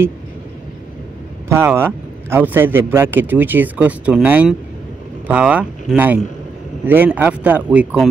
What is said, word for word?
power outside the bracket, which is equals to nine power nine. Then after we compare